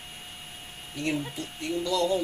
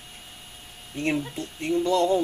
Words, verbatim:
ingin ingin blow home